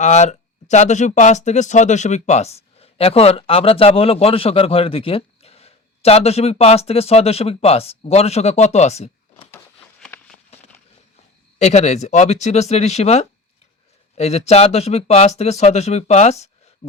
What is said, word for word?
আর চার দশমিক পাঁচ থেকে ছয় দশমিক পাঁচ। এখন আমরা যাব হলো গণসংখ্যার ঘরের দিকে। চার দশমিক পাঁচ থেকে ছয় দশমিক পাঁচ গণসংখ্যা কত আছে? এখানে যে অবিচ্ছিন্ন শ্রেণীর সীমা, এই যে চার দশমিক পাঁচ থেকে ছয় দশমিক পাঁচ